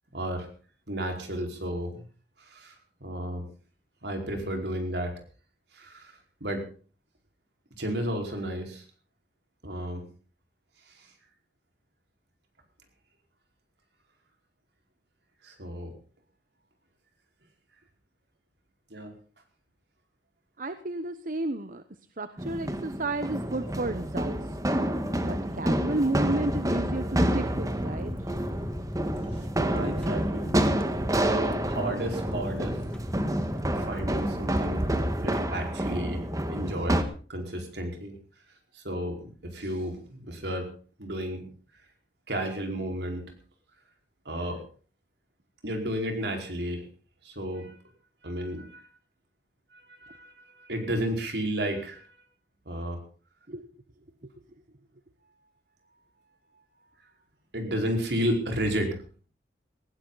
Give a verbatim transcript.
or natural. So uh, I prefer doing that. But gym is also nice. Um, so yeah. I feel the same. Structured exercise is good for results, but casual movement is easier to stick with, right? Exactly. The hardest part is finding something that you actually enjoy consistently. So if you if you're doing casual movement, uh, you're doing it naturally. So I mean, it doesn't feel like uh, it doesn't feel rigid.